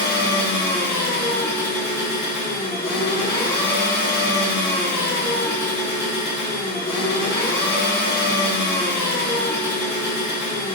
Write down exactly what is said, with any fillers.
(no speech)